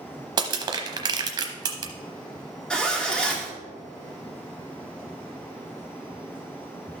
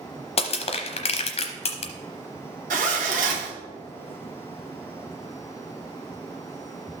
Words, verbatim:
(no speech)